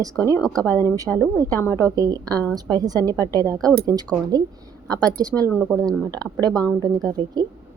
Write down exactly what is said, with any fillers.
వేసుకొని ఒక పది నిమిషాలు ఈ టమాటోకి స్పైసెస్ అన్నీ పట్టేదాకా ఉడికించుకోవాలి. ఆ పచ్చి స్మెల్ ఉండకూడదు అనమాట, అప్పుడే బాగుంటుంది కర్రీకి.